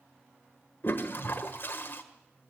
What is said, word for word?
(no speech)